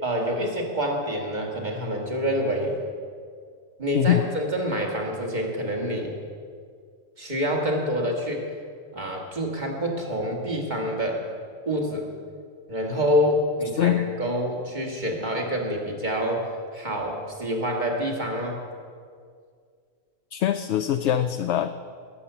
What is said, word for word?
呃，有一些观点呢，可能他们就认为你在嗯哼，真正买房之前，可能你需要更多的去啊、住看不同地方的屋子，然后你才是，能够去选到一个你比较好喜欢的地方哦。确实是这样子的。